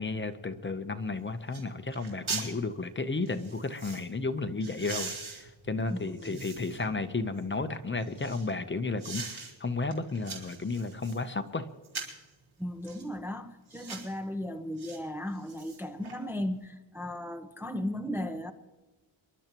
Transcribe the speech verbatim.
Nghe từ từ năm này qua tháng nào chắc ông bà cũng hiểu được là cái ý định của cái thằng này nó vốn là như vậy rồi. Cho nên thì thì thì thì sau này khi mà mình nói thẳng ra thì chắc ông bà kiểu như là cũng không quá bất ngờ và cũng như là không quá sốc ấy. Ừ, đúng rồi đó. Chứ thật ra bây giờ người già họ nhạy cảm lắm em. À, có những vấn đề